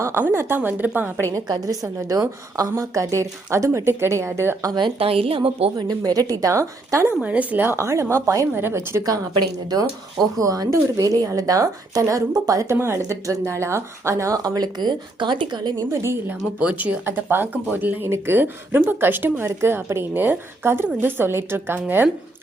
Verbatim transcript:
அவனா தான் வந்திருப்பான் அப்படின்னு கதிர் சொன்னதும், ஆமாம் கதிர், அது மட்டும் கிடையாது, அவன் தான் இல்லாமல் போவேன்னு மிரட்டி தான் தானா மனசில் ஆழமாக பயம் வர வச்சுருக்கான் அப்படின்னதும், ஓஹோ, அந்த ஒரு வேலையால் தான் தானா ரொம்ப பதட்டமாக அழுதுட்டு இருந்தாளா? ஆனால் அவளுக்கு கார்த்திகால நிம்மதி இல்லாமல் போச்சு, அதை பார்க்கும் போதெல்லாம் எனக்கு ரொம்ப கஷ்டமாக இருக்குது அப்படின்னு கதிர் வந்து சொல்லிட்டு இருக்காங்க.